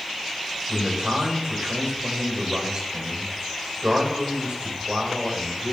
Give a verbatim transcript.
When the time for transplanting the rice came, gardeners used to plow and